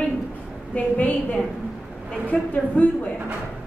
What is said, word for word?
They bathed them. They cooked their food with.